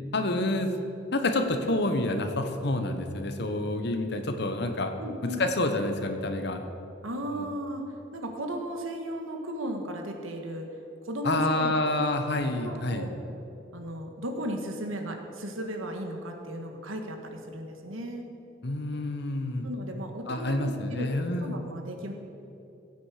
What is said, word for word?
多分、なんかちょっと興味はなさそうなんですよね、将棋みたいにちょっとなんかうん。難しそうじゃないですか、見た目が。ああ、なんか子供専用のクモンから出ている子供将棋とかああ、はだったら、いはい。あの、どこに進めが進めばいいのかっていうのが書いてあったりするんですね。うーん。なので、ま、おあ、ありますよね。互いにできることなうん。ら、ま、でき